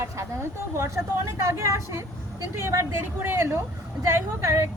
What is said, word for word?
আর সাধারণত বর্ষা তো অনেক আগে আসে, কিন্তু এবার দেরি করে এলো। যাই হোক, আর